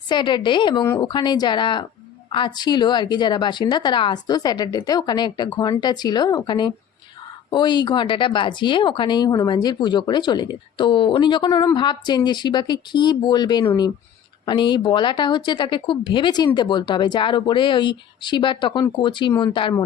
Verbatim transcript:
Saturday, এবং ওখানে যারা ছিল আর কি, যারা বাসিন্দা তারা আসতো স্যাটারডেতে। ওখানে একটা ঘন্টা ছিল, ওখানে ওই ঘন্টাটা বাজিয়ে ওখানেই হনুমানজির পুজো করে চলে যেত। তো উনি যখন ওরকম ভাবছেন যে শিবাকে কি বলবেন উনি, মানে এই বলাটা হচ্ছে তাকে খুব ভেবে চিনতে বলতে হবে, যার ওপরে ওই শিবার তখন কোচি মন তার মনে